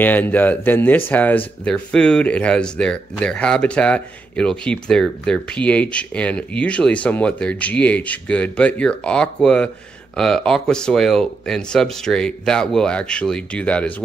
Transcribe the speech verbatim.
And uh, then this has their food, it has their, their habitat, it'll keep their, their pH and usually somewhat their G H good, but your aqua, uh, aqua soil and substrate, that will actually do that as well.